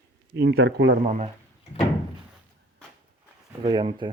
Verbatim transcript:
Intercooler mamy wyjęty.